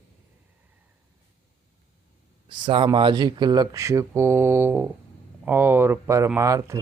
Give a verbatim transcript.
सामाजिक लक्ष्य को और परमार्थ